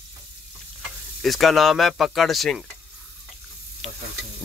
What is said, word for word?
इसका नाम है पकड़ सिंह।